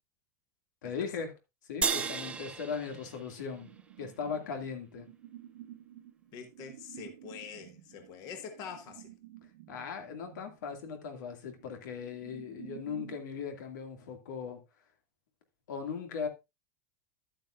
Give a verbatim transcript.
Te dije, sí, justamente esta era mi resolución, que estaba caliente. ¿Viste? Se puede, se puede. Ese estaba fácil. Ah, no tan fácil, no tan fácil, porque yo nunca en mi vida he cambiado un foco o nunca